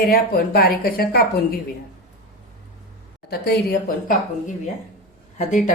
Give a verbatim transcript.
कैऱ्या आपण बारीक अशा कापून घेऊया. आता कैरी आपण कापून घेऊया. हा देठ